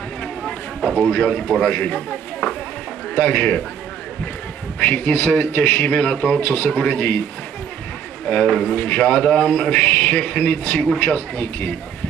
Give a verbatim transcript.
a bohužel i poražení. Takže všichni se těšíme na to, co se bude dít. Žádám všechny tři účastníky,